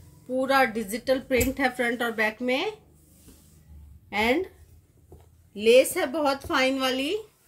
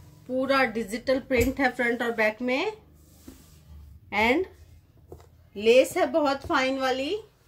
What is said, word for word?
पूरा digital print है front और बैक में, एंड लेस है बहुत फाइन वाली,